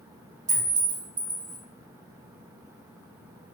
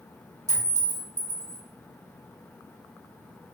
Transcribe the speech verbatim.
(no speech)